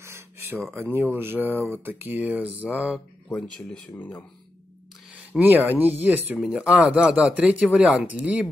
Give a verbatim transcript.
Все, они уже вот такие закончились у меня. Не, они есть у меня. А, да, да, третий вариант. Либо